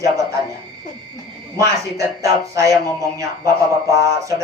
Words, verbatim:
jabatannya. Masih tetap saya ngomongnya, bapak-bapak, saudara.